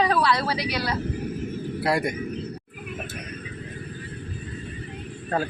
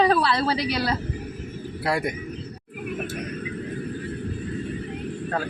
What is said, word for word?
वाळू मध्ये गेलं काय ते. चला